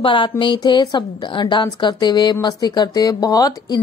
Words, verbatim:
बारात में ही थे सब, डांस करते हुए मस्ती करते हुए, बहुत